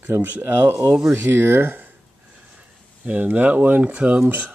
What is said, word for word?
comes out over here, and that one comes